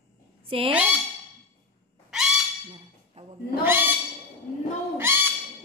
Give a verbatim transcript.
Sip. No. No.